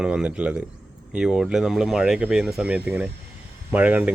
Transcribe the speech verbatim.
വന്നിട്ടുള്ളത്. ഈ ഓടിൽ നമ്മൾ മഴയൊക്കെ പെയ്യുന്ന സമയത്ത് ഇങ്ങനെ മഴ കണ്ട്